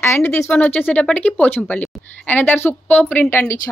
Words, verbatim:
And this one వచ్చేసేటప్పటికి Pochampally. Another super print అండి,